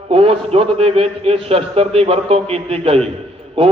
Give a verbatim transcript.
ਉਸ ਯੁੱਧ ਦੇ ਵਿੱਚ ਇਸ ਸ਼ਸਤਰ ਦੀ ਵਰਤੋਂ ਕੀਤੀ ਗਈ।